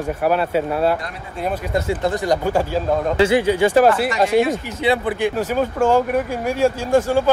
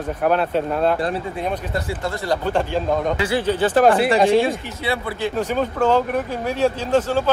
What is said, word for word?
nos dejaban hacer nada. Realmente teníamos que estar sentados en la puta tienda, bro. Sí, sí, yo, yo estaba así, así. Ellos quisieran, porque nos hemos probado creo que media tienda solo para...